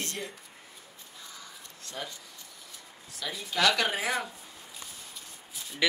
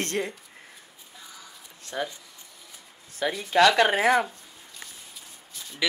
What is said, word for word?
Sir sir ये क्या कर रहे हैं आप?